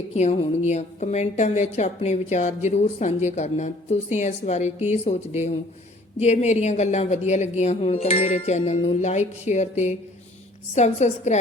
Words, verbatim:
ਦੇਖੀਆਂ ਹੋਣਗੀਆਂ। ਕਮੈਂਟਾਂ ਵਿੱਚ ਆਪਣੇ ਵਿਚਾਰ ਜ਼ਰੂਰ ਸਾਂਝੇ ਕਰਨਾ। ਤੁਸੀਂ ਇਸ ਬਾਰੇ ਕੀ ਸੋਚਦੇ ਹੋ? ਜੇ ਮੇਰੀਆਂ ਗੱਲਾਂ ਵਧੀਆ ਲੱਗੀਆਂ ਹੋਣ ਤਾਂ ਮੇਰੇ ਚੈਨਲ ਨੂੰ ਲਾਈਕ, ਸ਼ੇਅਰ ਤੇ ਸਬਸਕ੍ਰਾਈਬ